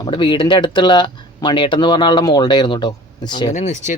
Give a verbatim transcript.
നമ്മുടെ വീടിൻ്റെ അടുത്തുള്ള മണിയേട്ടൻ എന്ന് പറഞ്ഞ ആളുടെ മോളുടെ ആയിരുന്നു കേട്ടോ നിശ്ചയം. നിശ്ചയ